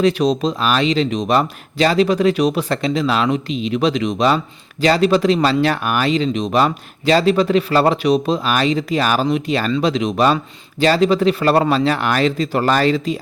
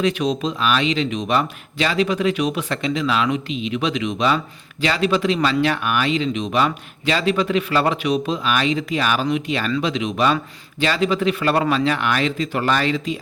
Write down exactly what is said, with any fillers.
ചുവപ്പ് ആയിരം രൂപ, ജാതിപത്രി ചുവപ്പ് സെക്കൻഡ് നാനൂറ്റി ഇരുപത് രൂപ, ജാതിപത്രി മഞ്ഞ ആയിരം രൂപ, ജാതിപത്രി ഫ്ലവർ ചുവപ്പ് ആയിരത്തി അറുന്നൂറ്റി അൻപത് രൂപ, ജാതിപത്രി ഫ്ലവർ മഞ്ഞ ആയിരത്തി തൊള്ളായിരത്തി